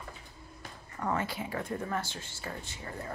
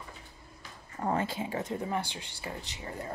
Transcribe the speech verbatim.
Oh, I can't go through the master. She's got a chair there.